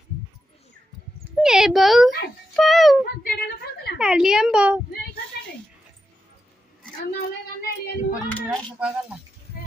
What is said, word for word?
ये बहु खाली हम बहु